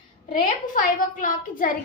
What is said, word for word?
రేపు ఫైవ్ ఓ క్లాక్కి జరిగే